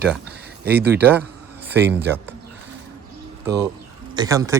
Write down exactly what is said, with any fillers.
এই দুইটা সেম জাত। তো এখান থেকে